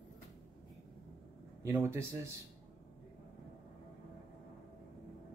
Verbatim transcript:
You know what this is?